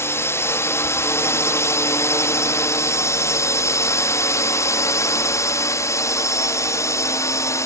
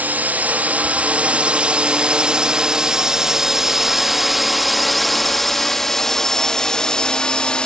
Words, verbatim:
(no speech)